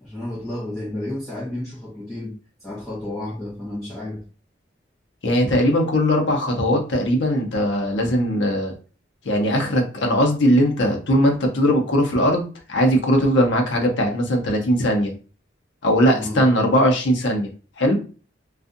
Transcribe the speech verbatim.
عشان انا بتلخبط يعني، بلاقيهم ساعات بيمشوا خطوتين ساعات خطوة واحدة، فانا مش عارف. يعني تقريبا كل أربع خطوات تقريبا أنت لازم آه، يعني آخرك، أنا قصدي اللي أنت طول ما أنت بتضرب الكرة في الأرض عادي الكرة تفضل معاك حاجة بتاعت مثلا تلاتين ثانية، أو لأ اه. استنى أربعة وعشرين ثانية، حلو.